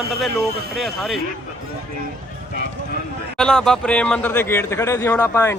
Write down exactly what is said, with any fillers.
ਮੰਦਰ ਦੇ ਲੋਕ ਖੜੇ ਆ ਸਾਰੇ। ਪਹਿਲਾਂ ਆਪਾਂ ਪ੍ਰੇਮ ਮੰਦਰ ਦੇ ਗੇਟ ਤੇ ਖੜੇ ਸੀ, ਹੁਣ ਆਪਾਂ